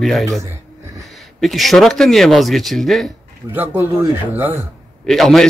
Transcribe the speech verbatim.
Bu yaylada. Peki Şorak'ta niye vazgeçildi? Uzak olduğu için lan. E ama